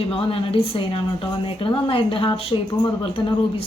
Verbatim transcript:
വന്നാണ് ഡിസൈനാണ് കേട്ടോ വന്നേക്കുന്നത്. നന്നായിട്ടുണ്ട്. ഹാർട്ട് ഷേപ്പും അതുപോലെ തന്നെ റൂബി